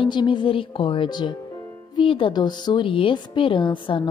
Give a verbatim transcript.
de misericórdia, vida, doçura e esperança.